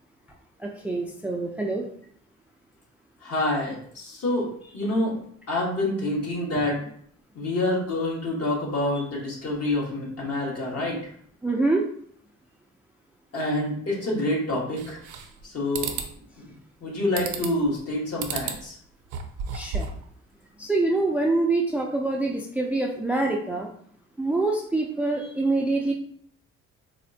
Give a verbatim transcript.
Okay, so hello. Hi. So, you know, I've been thinking that we are going to talk about the discovery of Am- America, right? Mm-hmm. And it's a great topic. So, would you like to state some facts? Sure. So, you know, when we talk about the discovery of America, most people immediately